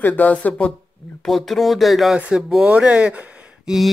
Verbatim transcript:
che dà se pot- potrà dare sapore